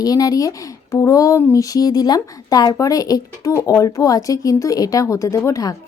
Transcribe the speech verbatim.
নাড়িয়ে নাড়িয়ে পুরো মিশিয়ে দিলাম। তারপরে একটু অল্প আছে কিন্তু এটা হতে দেবো ঢাক